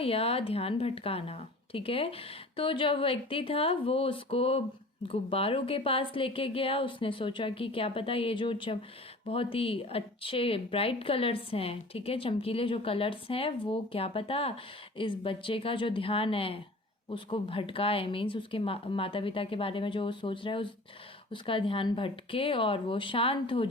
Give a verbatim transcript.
या ध्यान भटकाना, ठीक है। तो जो व्यक्ति था वो उसको गुब्बारों के पास लेके गया। उसने सोचा कि क्या पता ये जो चम बहुत ही अच्छे ब्राइट कलर्स हैं, ठीक है, चमकीले जो कलर्स हैं, वो क्या पता इस बच्चे का जो ध्यान है उसको भटकाए, मीन्स उसके मा, माता पिता के बारे में जो वो सोच रहा है उस उसका ध्यान भटके और वो शांत हो